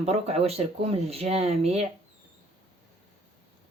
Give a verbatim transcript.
مبروك عواشركم الجميع.